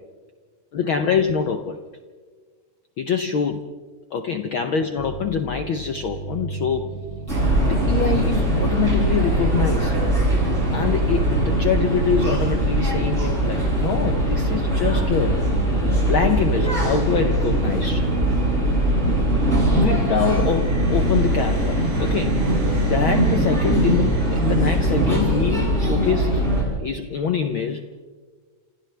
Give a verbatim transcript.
The camera is not open. He just showed. Okay, the camera is not open. The mic is just open. So the A I is automatically recognized, and the, the ChatGPT is automatically saying like, no, this is just a blank image. How do I recognize? Without op- open the camera. Okay, that the second in the, in the next second he showcases his own image